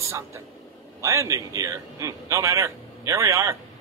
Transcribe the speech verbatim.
something. Landing gear? Hmm, no matter. Here we are.